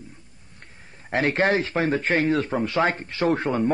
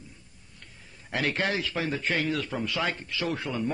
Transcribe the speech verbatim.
And he can't explain the changes from psychic, social, and